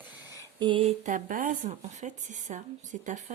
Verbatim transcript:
Et ta base, en fait, c'est ça, c'est ta